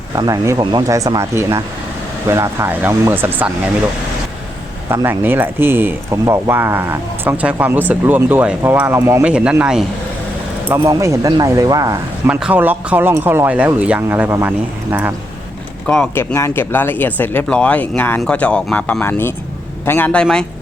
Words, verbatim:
ตำแหน่งนี้ผมต้องใช้สมาธินะเวลาถ่ายแล้วมือสั่นๆไงไม่รู้ตำแหน่งนี้แหละที่ผมบอกว่าต้องใช้ความรู้สึกร่วมด้วยเพราะว่าเรามองไม่เห็นด้านในเรามองไม่เห็นด้านในเลยว่ามันเข้าล็อกเข้าร่องเข้ารอยแล้วหรือยังอะไรประมาณนี้นะครับก็เก็บงานเก็บรายละเอียดเสร็จเรียบร้อยงานก็จะออกมาประมาณนี้ใช้งานได้ไหม